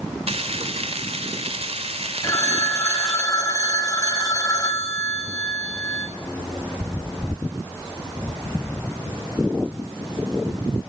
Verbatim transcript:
(no speech)